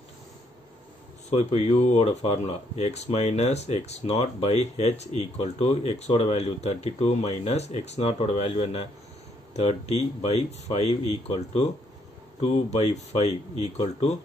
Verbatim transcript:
so இப்போ யூவோட formula X minus X not by H equal to எக்ஸோட value thirty two minus X நாட்டோட value என்ன thirty by five equal to two by five equal to